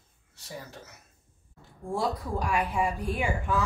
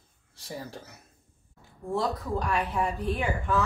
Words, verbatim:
Santa. Look who I have here, huh?